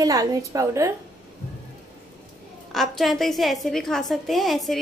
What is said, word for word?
लाल मिर्च पाउडर, आप चाहें तो इसे ऐसे भी खा सकते हैं, ऐसे भी